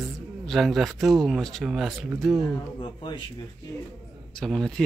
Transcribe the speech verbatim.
رنگ رفته و ما چه اصل بوده و چمانتی